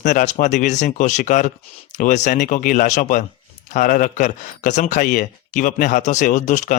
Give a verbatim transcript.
राजकुमार दिग्विजय सिंह को शिकार हुए सैनिकों की लाशों पर हारा रखकर कसम खाई है कि वह अपने हाथों से उस दुष्ट